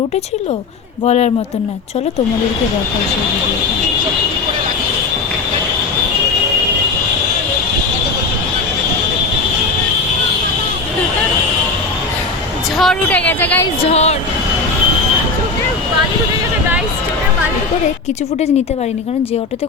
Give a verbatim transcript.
উঠেছিল বলার মতো না। চলো তোমাদেরকে দেখাই সেই ভিডিওটা। ঝড় উঠে গেছে গাইস, ঝড়, চোখে বালি উঠে গেছে গাইস, চোখে বালি। করে কিছু ফুটেজ নিতে পারিনি কারণ যে অটোতে